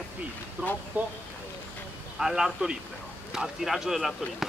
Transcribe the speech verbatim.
Quindi troppo all'arto libero, al tiraggio dell'arto libero.